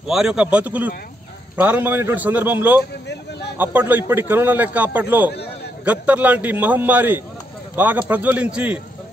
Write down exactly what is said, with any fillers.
వారి యొక్క బతుకులు ప్రారంభమైనటువంటి సందర్భంలో అప్పట్లో ఇప్పటి కరోనా లెక్క అప్పట్లో గత్తర్ లాంటి మహమ్మారి బాగా ప్రజ్వలించి